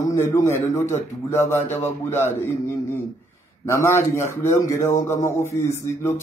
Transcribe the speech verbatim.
unelungelo lotadubula abantu ababulala ini ini namanje ngiyahluleka ungena wonke ama office